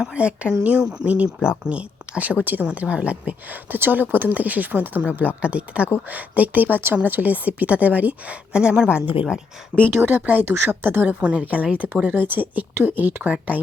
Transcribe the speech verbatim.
আবার একটা new mini blog নিয়ে আশা করছি তোমাদের ভালো লাগবে। তো চলো প্রথম থেকে শেষ পর্যন্ত তোমরা ব্লগটা দেখতে থাকো। দেখতেই পাচ্ছ আমরা চলে এসেছি পিতাদের বাড়ি, মানে আমার বান্ধবীর বাড়ি। ভিডিওটা প্রায় দু সপ্তাহ ধরে ফোনের গ্যালারিতে পড়ে রয়েছে, একটু এডিট করার টাইম